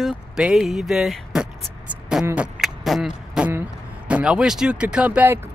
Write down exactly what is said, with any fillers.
baby. I wish you could come back